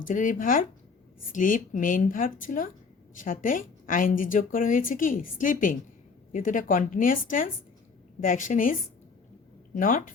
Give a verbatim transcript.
Auxiliary verb, slip main verb ছিল, সাথে ING যোগ করা হয়েছে কি স্লিপিং। যেহেতু এটা continuous tense, the action is not